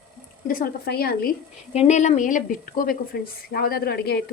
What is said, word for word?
ಇದು ಸ್ವಲ್ಪ ಫ್ರೈ ಆಗಲಿ. ಎಣ್ಣೆ ಎಲ್ಲ ಮೇಲೆ ಬಿಟ್ಕೋಬೇಕು ಫ್ರೆಂಡ್ಸ್, ಯಾವುದಾದ್ರೂ ಅಡುಗೆ ಆಯಿತು